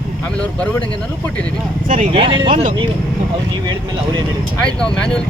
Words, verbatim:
ಆಮೇಲೆ ಅವ್ರು ಬರವಣಿಗೆನಲ್ಲೂ ಕೊಟ್ಟಿದ್ದೀವಿ ಸರ್. ಈಗ ಒಂದು ನೀವು ನೀವು ಹೇಳಿದ್ಮೇಲೆ ಅವ್ರು ಏನು ಹೇಳಿದ್ರು ಆಯ್ತು ನಾವು ಮ್ಯಾನ್ಯುವಲ್